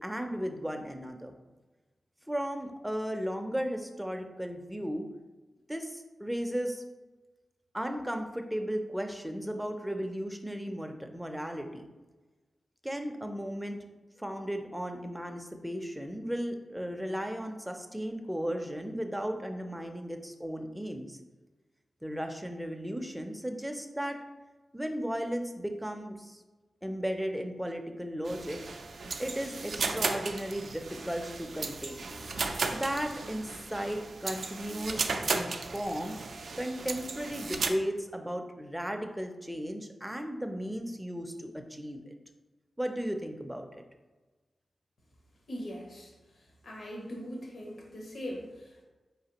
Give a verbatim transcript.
and with one another. From a longer historical view, this raises uncomfortable questions about revolutionary mor- morality. Can a movement founded on emancipation rel- uh, rely on sustained coercion without undermining its own aims? The Russian Revolution suggests that when violence becomes embedded in political logic, it is extraordinarily difficult to contain. That insight continues to inform contemporary debates about radical change and the means used to achieve it. What do you think about it? Yes, I do think the same.